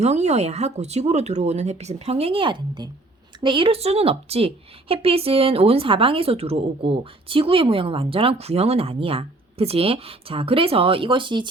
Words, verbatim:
평형이어야 하고 지구로 들어오는 햇빛은 평행해야 된대. 근데 이럴 수는 없지. 햇빛은 온 사방에서 들어오고 지구의 모양은 완전한 구형은 아니야. 그치? 자, 그래서 이것이